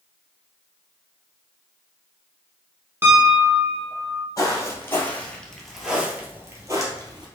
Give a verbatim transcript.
(no speech)